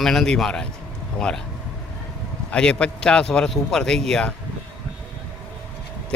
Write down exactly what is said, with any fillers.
નંદી મહારાજ અમારા આજે પચાસ વર્ષ ઉપર થઈ ગયા